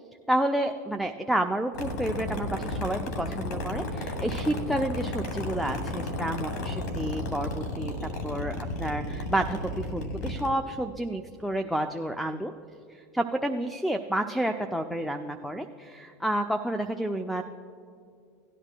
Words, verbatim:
তাহলে মানে এটা আমারও খুব ফেভারাইট। আমার বাসার সবাই খুব পছন্দ করে। এই শীতকালীন যে সবজিগুলো আছে যেটা মটরশুঁটি, বরবটি, তারপর আপনার বাঁধাকপি, ফুলকপি সব সবজি মিক্সড করে গাজর, আলু সবকটা মিশিয়ে মাছের একটা তরকারি রান্না করে। আ কখনো দেখা যায় রুই মাছ